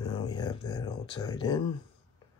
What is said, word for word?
Now we have that all tied in.